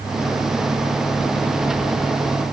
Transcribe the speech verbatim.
(no speech)